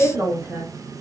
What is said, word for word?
Long term.